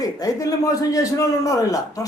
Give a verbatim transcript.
రైతుల్ని మోసం చేసిన వాళ్ళు ఉన్నారు ఇలా